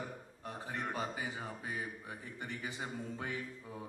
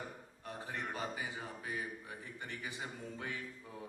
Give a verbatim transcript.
खरीद पाते हैं, जहाँ पे एक तरीके से मुंबई